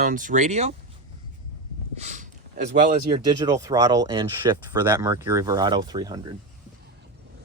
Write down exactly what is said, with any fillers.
radio, as well as your digital throttle and shift for that Mercury Verado three hundred.